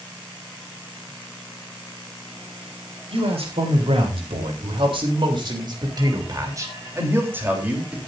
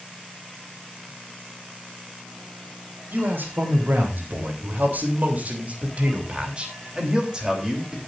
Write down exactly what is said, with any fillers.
You ask Farmer Brown's boy who helps him most in his potato patch, and he'll tell you.